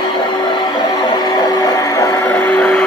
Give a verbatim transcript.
(no speech)